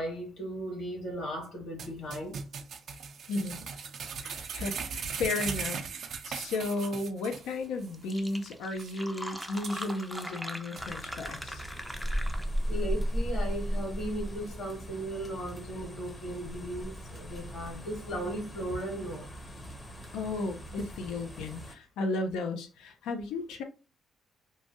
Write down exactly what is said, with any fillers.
Try to leave the last a bit behind. Mhm. That's fair enough. So, what kind of beans are you usually using in your French fries? Lately, I have been into some single origin Ethiopian beans. They have this lovely floral note. Oh, Ethiopian. I love those. Have you tried?